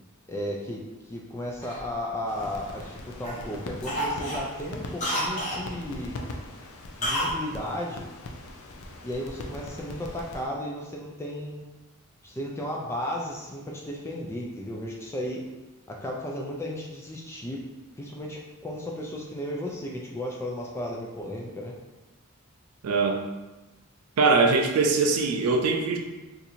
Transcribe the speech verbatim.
é, que, que começa a, a, a disputar um pouco. É quando você já tem um pouquinho de visibilidade e aí você começa a ser muito atacado e você não tem, você não tem uma base assim, para te defender, entendeu? Eu vejo que isso aí acaba fazendo muita gente desistir, principalmente quando são pessoas que nem eu e você, que a gente gosta de fazer umas paradas meio polêmicas, né? É. Cara, a gente precisa, assim, eu tenho visto